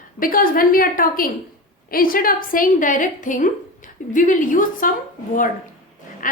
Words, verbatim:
Because when we are talking, instead of saying direct thing, we will use some word.